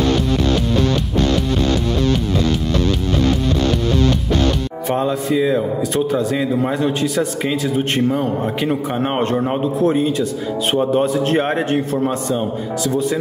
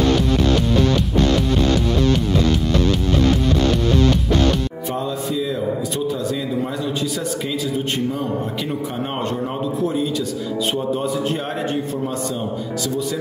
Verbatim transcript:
Fala, fiel, estou trazendo mais notícias quentes do Timão aqui no canal Jornal do Corinthians, sua dose diária de informação. Se você